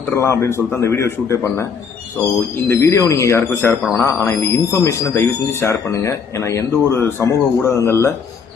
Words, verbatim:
விட்டுறலாம் அப்படின்னு சொல்லிட்டு அந்த வீடியோ ஷூட்டே பண்ணேன். ஸோ இந்த வீடியோ நீங்கள் யாருக்கும் ஷேர் பண்ண வேணாம், ஆனால் இந்த இன்ஃபர்மேஷனை தயவு செஞ்சு ஷேர் பண்ணுங்கள். ஏன்னா எந்த ஒரு சமூக ஊடகங்களில்